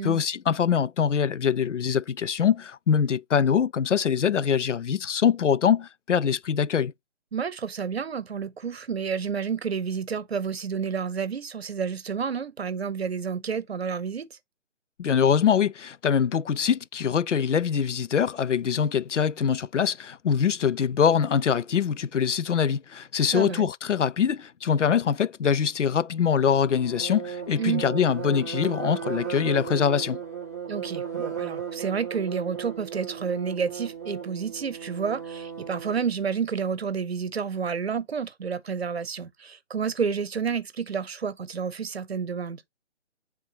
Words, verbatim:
Ils peuvent aussi informer en temps réel via des, des applications ou même des panneaux, comme ça, ça les aide à réagir vite sans pour autant perdre l'esprit d'accueil. Ouais, je trouve ça bien, ouais, pour le coup, mais heu, j'imagine que les visiteurs peuvent aussi donner leurs avis sur ces ajustements, non? Par exemple via des enquêtes pendant leur visite? Bien heureusement, oui. Tu as même beaucoup de sites qui recueillent l'avis des visiteurs avec des enquêtes directement sur place ou juste des bornes interactives où tu peux laisser ton avis. C'est ces Pas mal. retours très rapides qui vont permettre en fait d'ajuster rapidement leur organisation et puis de Mmh. garder un bon équilibre entre l'accueil et la préservation. OK. Bon, alors, c'est vrai que les retours peuvent être, heu, négatifs et positifs, tu vois? Et parfois même, j'imagine que les retours des visiteurs vont à l'encontre de la préservation. Comment est-ce que les gestionnaires expliquent leurs choix quand ils refusent certaines demandes?